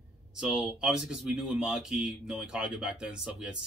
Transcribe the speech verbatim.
So obviously, because we knew Imagi, knowing Kaguya back then and stuff, we had